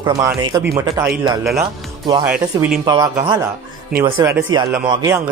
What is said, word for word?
ප්‍රමාණයක බිමට ටයිල් අල්ලලා වහයට සිවිලින් පවා ගහලා නිවස වැඩ සියල්ලම වගේ අංග